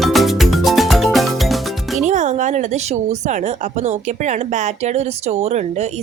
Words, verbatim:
ഇനി വാങ്ങാനുള്ളത് ഷൂസാണ്. അപ്പോൾ നോക്കിയപ്പോഴാണ് ബാറ്റയുടെ ഒരു സ്റ്റോർ ഉണ്ട്. ഈ